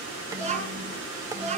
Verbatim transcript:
Yeah. Yeah.